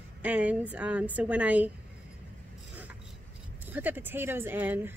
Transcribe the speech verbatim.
And um, so when I put the potatoes in,